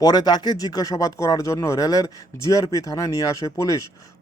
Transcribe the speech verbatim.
পরে তাকে জিজ্ঞাসাবাদ করার জন্য রেলের জিআরপি থানায় নিয়ে আসে পুলিশ।